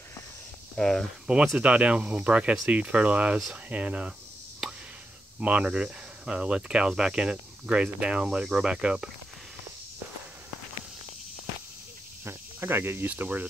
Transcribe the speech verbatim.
Uh, but once it's died down, we'll broadcast seed, fertilize, and uh, monitor it. Uh, let the cows back in it, graze it down, let it grow back up. All right, I gotta get used to where this